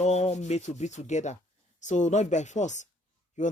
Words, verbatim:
all made to be together. So not by force.